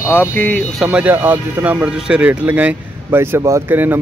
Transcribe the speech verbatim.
आपकी समझ, आप जितना मर्जी से रेट लगाएं, भाई से बात करें।